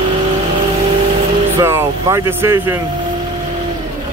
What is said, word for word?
So my decision